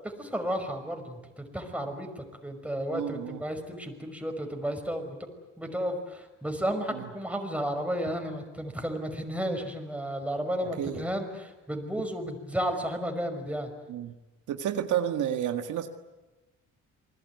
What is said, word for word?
تختصر راحة برضه، انت بترتاح في عربيتك، انت وقت ما تبقى عايز تمشي بتمشي، وقت ما تبقى عايز تقف بت- بتقف. بس اهم حاجة تكون محافظ على العربية، يعني ما ت- ما تخلي ما تهنهاش، عشان العربية لما اكيد. بتتهان بتبوظ وبتزعل صاحبها جامد يعني. مم. تفتكر طيب ان يعني في ناس